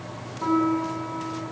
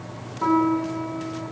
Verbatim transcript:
(no speech)